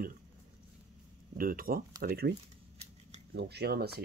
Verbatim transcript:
deux, trois avec lui. Donc j'ai ramassé